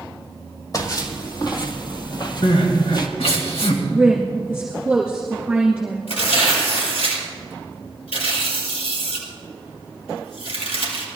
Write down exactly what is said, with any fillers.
Rin is close behind him.